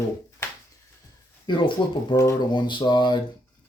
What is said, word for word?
It'll flip a bird on one side,